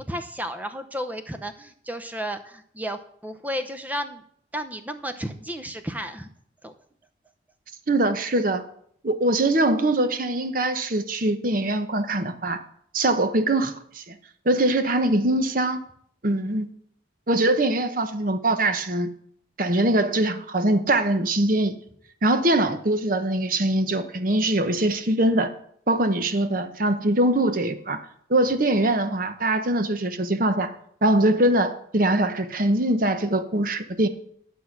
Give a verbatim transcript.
不太小，然后周围可能就是也不会就是让让你那么沉浸式看。懂？是的，是的，我我觉得这种动作片应该是去电影院观看的话，效果会更好一些，尤其是它那个音箱，嗯，我觉得电影院放出那种爆炸声，感觉那个就像好像你炸在你身边一样。然后电脑播出来的那个声音就肯定是有一些失真的，包括你说的像集中度这一块儿。如果去电影院的话，大家真的就是手机放下，然后我们就真的这两个小时沉浸在这个故事和电影